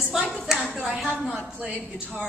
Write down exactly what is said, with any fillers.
Despite the fact that I have not played guitar